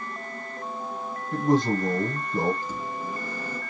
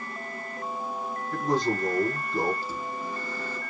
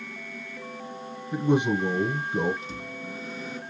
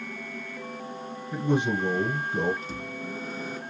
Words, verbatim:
It was a low, low.